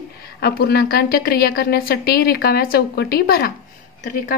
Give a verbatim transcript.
अपूर्णांकांच्या क्रिया करण्यासाठी रिकाम्या चौकटी भरा. तर रिकाम्या